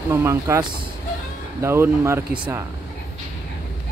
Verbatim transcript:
memangkas daun markisa.